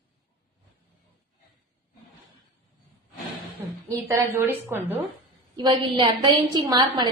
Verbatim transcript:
ಈ ತರ ಜೋಡಿಸ್ಕೊಂಡು ಇವಾಗ ಇಲ್ಲಿ ಅರ್ಧ ಇಂಚಿಗೆ ಮಾರ್ಕ್ ಮಾಡಿ